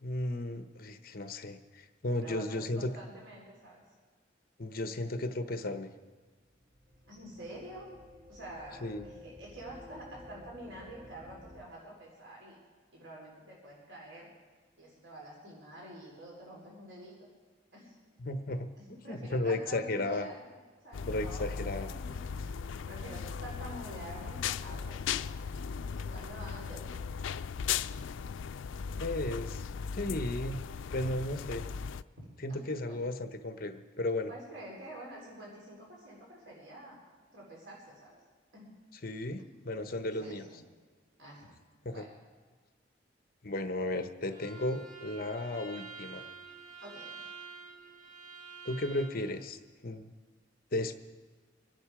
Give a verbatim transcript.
Mm, es que no sé. No, yo, yo dormir siento, constantemente, ¿sabes? yo siento que tropezarme. ¿En serio? O sea, es Sí. que, es que vas a estar, a estar caminando y a cada rato te vas a tropezar y, y probablemente te puedes caer y eso te va a lastimar y luego te rompes un dedito. Prefiero Lo exageraba, tartamudear. O sea, lo no, prefiero, exageraba. prefiero tartamudear mientras hablo. Igual me van a hacer. Pues, sí, pues no, no sé. Siento que es algo bastante complejo, pero bueno, ¿Puedes creer que, bueno, el cincuenta y cinco por ciento prefería tropezarse, ¿sabes? sí, bueno, son de los Sí. míos. Ah, bueno, Bueno, a ver, te tengo la última. ok. ¿Tú qué prefieres? ¿Des-